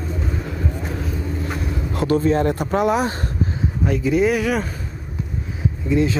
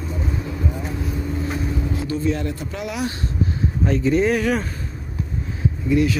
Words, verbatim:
A rodoviária tá pra lá. A igreja. Igreja